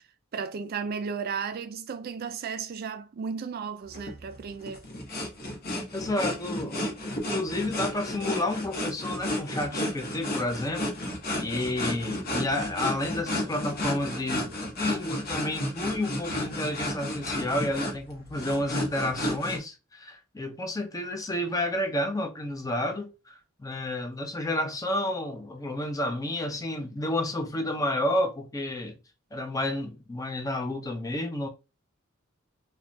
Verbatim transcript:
para tentar melhorar, eles estão tendo acesso já muito novos, né, para aprender. Exato. Inclusive dá para simular um professor, né, com o chat G P T, por exemplo, e, e a, além dessas plataformas de Google, também inclui um pouco de inteligência artificial e ali tem como fazer umas interações, e com certeza isso aí vai agregar no aprendizado. É, dessa geração, pelo menos a minha, assim, deu uma sofrida maior, porque era mais, mais na luta mesmo, não